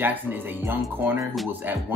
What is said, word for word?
Jackson is a young corner who was at one